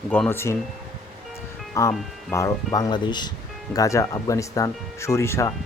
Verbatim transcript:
গণচীন, আম বাংলাদেশ, গাঁজা আফগানিস্তান, সরিষা